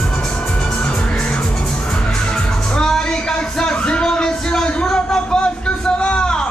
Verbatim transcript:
Allez, comme ça, c'est bon, messieurs, je vous entends pas, est-ce que ça va?